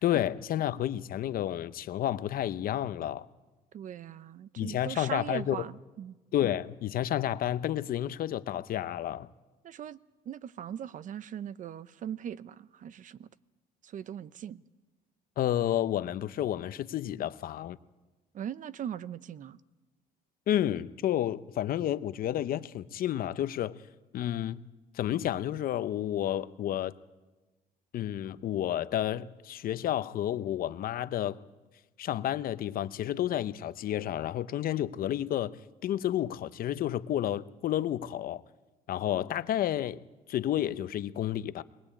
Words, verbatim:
对，现在和以前那种情况不太一样了。对啊，以这都前上下商业化。班就，嗯，对，以前上下班蹬个自行车就到家了。那时候那个房子好像是那个分配的吧，还是什么的，所以都很近。呃，我们不是，我们是自己的房。哎，那正好这么近啊。嗯，就反正也我觉得也挺近嘛，就是嗯，怎么讲，就是我我嗯，我的学校和我妈的上班的地方其实都在一条街上，然后中间就隔了一个丁字路口，其实就是过了过了路口，然后大概最多也就是一公里吧。